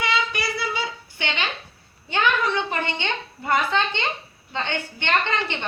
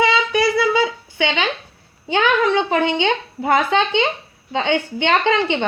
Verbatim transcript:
Page number seven. यहाँ हम लोग पढ़ेंगे भाषा के व्याकरण के बारे में।